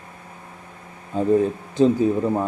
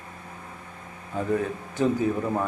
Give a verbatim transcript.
അത് ഏറ്റവും തീവ്രമായ